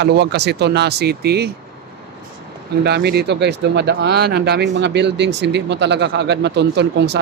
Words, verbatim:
Maluwag kasi to na city. Ang dami dito guys dumadaan. Ang daming mga buildings. Hindi mo talaga kaagad matunton kung saan